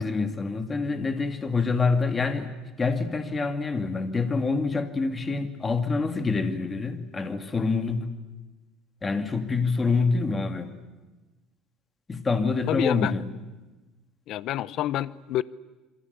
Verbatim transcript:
bizim insanımızda ne de, ne de işte hocalarda. Yani gerçekten şeyi anlayamıyorum. Yani deprem olmayacak gibi bir şeyin altına nasıl girebilir biri? Yani o sorumluluk. Yani çok büyük bir sorumluluk değil mi abi? İstanbul'da deprem Tabii ya ben olmayacak. ya ben olsam ben böyle